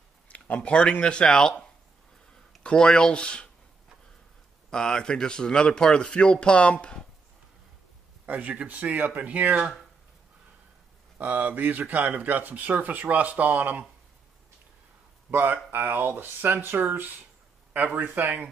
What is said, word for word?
I'm parting this out. Coils. Uh, I think this is another part of the fuel pump. As you can see up in here, uh, these are kind of got some surface rust on them. But uh, all the sensors, everything